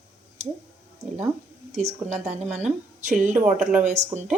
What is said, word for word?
ఇలా తీసుకున్న దాన్ని మనం చిల్డ్ వాటర్లో వేసుకుంటే